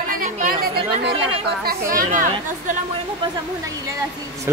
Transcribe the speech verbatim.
No, no, no, nosotros la mujer hemos pasado una isla así.